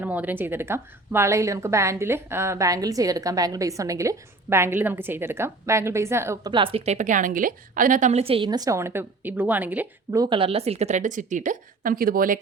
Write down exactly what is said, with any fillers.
മോതിരം ചെയ്തെടുക്കാം. വളയിൽ നമുക്ക് ബാൻഡിൽ ബാങ്കിൾ ചെയ്തെടുക്കാം. ബാങ്കിൾ ബേസ് ഉണ്ടെങ്കിൽ ബാങ്കിൾ നമുക്ക് ചെയ്തെടുക്കാം. ബാങ്കിൾ ബേസ് ഇപ്പോൾ പ്ലാസ്റ്റിക് ടൈപ്പ് ഒക്കെ ആണെങ്കിൽ അതിനകത്ത് നമ്മൾ ചെയ്യുന്ന സ്റ്റോൺ ഇപ്പോൾ ഈ ബ്ലൂ ആണെങ്കിൽ ബ്ലൂ കളറിലെ സിൽക്ക് ത്രെഡ് ചുറ്റിയിട്ട് നമുക്കിതുപോലെ